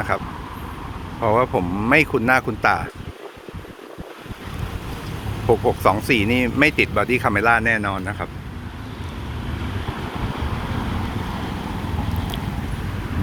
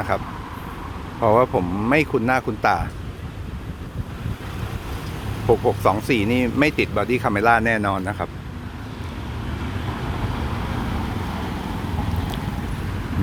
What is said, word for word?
นะครับเพราะว่าผมไม่คุ้นหน้าคุ้นตาหกหกสองสี่นี่ไม่ติดบอดี้คาเมล่าแน่นอนนะครับ